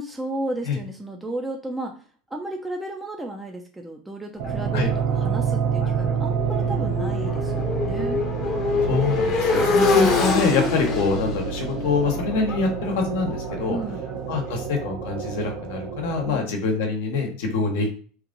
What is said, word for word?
そうですよね。ええ。その同僚と、まあ、あんまり比べるものではないですけど、同僚と比べはい。るとか話すっていう機会はあんまり多分ないですよね。そうなんですよ。そうするとね、やっぱりこうなんだろう、仕事はそれなりにやってるはずなんですけど、うん。まあ、達成感を感じづらくなるから、まあ、うん。自分なりにね、自分をね